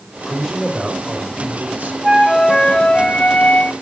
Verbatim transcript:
Thinking about our futures.